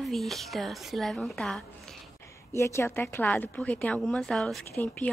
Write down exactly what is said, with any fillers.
vista, se levantar. E aqui é o teclado, porque tem algumas aulas que tem piano.